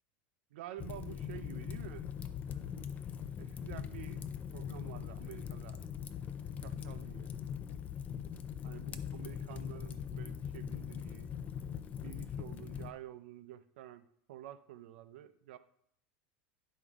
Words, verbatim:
Galiba bu şey gibi değil mi? Eskiden bir program vardı Amerika'da. Çapçal gibi. Hani bu Amerikanların böyle bir şey bildiğini, bilgisi olduğunu, cahil olduğunu gösteren sorular soruyorlardı. Cevap